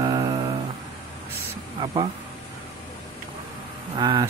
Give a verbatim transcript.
uh, apa uh,